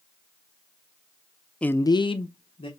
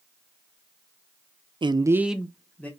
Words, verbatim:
Indeed, the